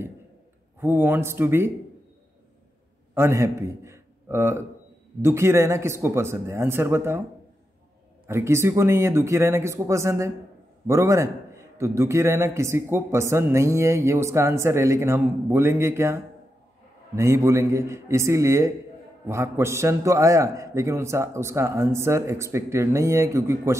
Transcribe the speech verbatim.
Who wants to be unhappy? uh, दुखी रहना किसको पसंद है? आंसर बताओ। अरे किसी को नहीं है। दुखी रहना किसको पसंद है? बरोबर है। तो दुखी रहना किसी को पसंद नहीं है, ये उसका आंसर है। लेकिन हम बोलेंगे क्या? नहीं बोलेंगे। इसीलिए वहाँ क्वेश्चन तो आया लेकिन उसका उसका आंसर एक्सपेक्टेड नहीं है, क्योंकि क्वेश्चन